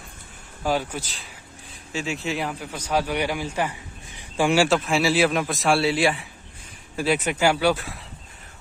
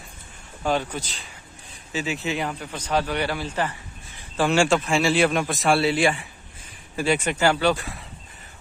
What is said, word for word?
और कुछ ये देखिए यहाँ पे प्रसाद वगैरह मिलता है। तो हमने तो फाइनली अपना प्रसाद ले लिया है, ये देख सकते हैं आप लोग।